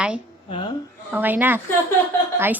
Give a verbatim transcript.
Ay? Huh? Okay na. Ay.